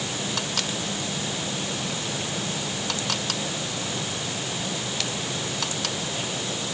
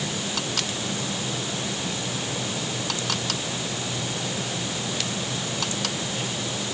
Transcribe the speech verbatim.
(no speech)